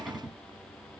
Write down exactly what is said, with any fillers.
(no speech)